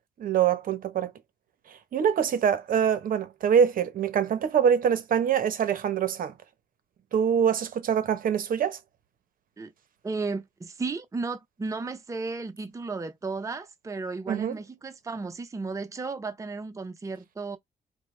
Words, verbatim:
Lo apunto por aquí. Y una cosita, eh, bueno, te voy a decir, mi cantante favorito en España es Alejandro Sanz. ¿Tú has escuchado canciones suyas? L- eh, sí, no, no me sé el título de todas, pero igual en Ujú. México es famosísimo. De hecho, va a tener un concierto